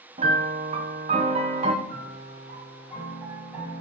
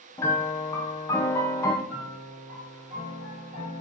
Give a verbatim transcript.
(no speech)